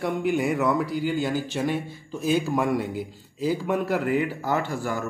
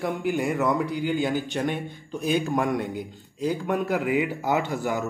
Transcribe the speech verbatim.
कम भी लें raw material यानी चने तो एक मन लेंगे, एक मन का रेट आठ हज़ार